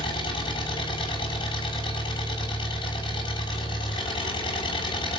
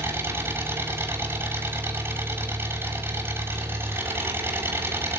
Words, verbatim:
(no speech)